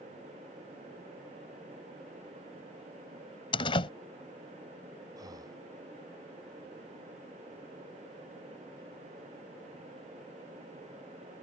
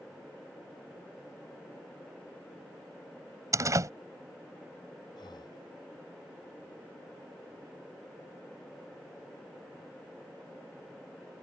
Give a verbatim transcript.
(no speech)